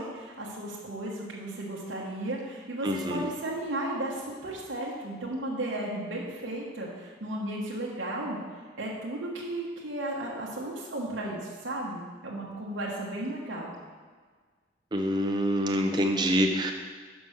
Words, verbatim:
as suas coisas, o que você gostaria, e vocês podem Uhum. se alinhar e dar super certo. Então, uma D R bem feita, num ambiente legal, é tudo que, que é a, a solução para isso, sabe? É uma conversa bem legal. Hum, entendi.